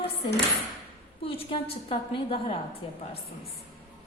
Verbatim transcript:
Bu üçgen çıtlatmayı daha rahat yaparsınız.